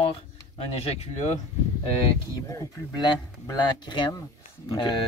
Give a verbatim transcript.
Un éjaculat euh, qui est beaucoup plus blanc, blanc crème. Okay. Euh,